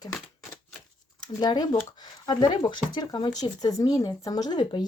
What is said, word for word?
Для рибок, а для рибок шестірка мечів – це зміни, це можливі поїздки.